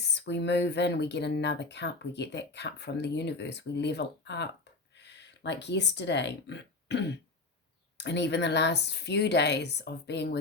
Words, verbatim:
We move in, we get another cup, we get that cup from the universe, we level up. Like yesterday, and even the last few days of being with